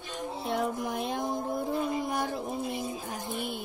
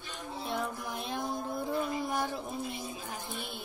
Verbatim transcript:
yauma yandurul mar'u min ahli